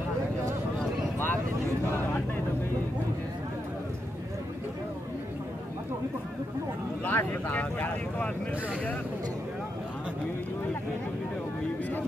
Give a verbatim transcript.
lá